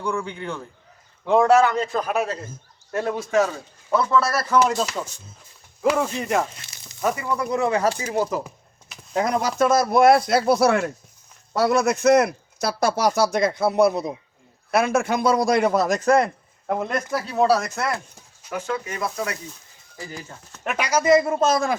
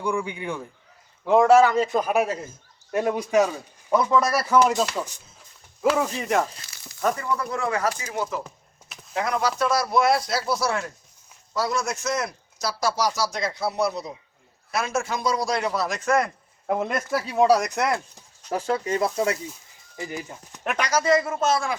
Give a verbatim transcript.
গরু বিক্রি হবে। গরুটার আমি একটু হাঁটাই দেখাই, তাহলে বুঝতে পারবে। অল্প টাকায় খামারি দর্শক, গরু কি এটা হাতির মতো গরু হবে, হাতির মতো। এখনো বাচ্চাটার বয়স এক বছর হয়নি। পাগুলো দেখছেন, চারটা পা চার জায়গায় খাম্বার মতো, কারেন্টের খাম্বার মতো এটা পা দেখছেন, এবং লেজটা কি মোটা দেখছেন দর্শক। এই বাচ্চাটা কি, এই যে এইটা, এটা টাকা দিয়ে এই গরু পাওয়া যায় না